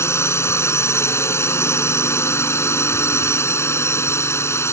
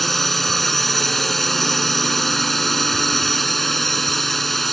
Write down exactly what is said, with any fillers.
(no speech)